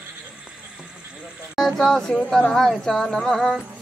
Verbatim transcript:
शिवतराय च नमः।